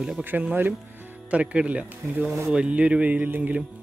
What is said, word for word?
പക്ഷെ എന്നാലും തരക്കേടില്ല. എനിക്ക് തോന്നുന്നത് വലിയൊരു വെയിലില്ലെങ്കിലും